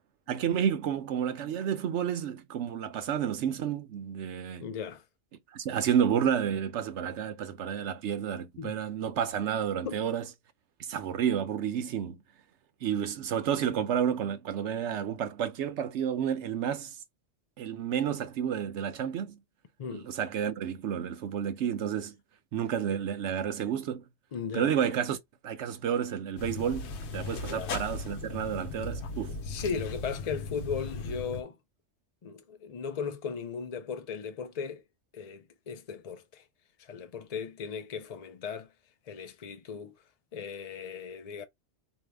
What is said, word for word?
Aquí en México, como, como la calidad de fútbol es como la pasaban en los Simpson, de, Ya. haciendo burla del pase para acá, el pase para allá, la pierde, la recupera, no pasa nada durante horas, es aburrido, aburridísimo. Y pues, sobre todo si lo compara uno con la- cuando ve algún par- cualquier partido, un- el más, el menos activo de, de la Champions, o Mm, sea, queda en ridículo el, el fútbol de aquí, entonces nunca le, le, le agarré ese gusto. Pero Ya. digo, hay casos, hay casos peores, el, el béisbol, te la puedes pasar parado sin hacer nada durante horas, uf. Sí, lo que pasa es que el fútbol yo mm, no conozco ningún deporte. El deporte eh, es deporte. O sea, el deporte tiene que fomentar el espíritu, eh, digamos.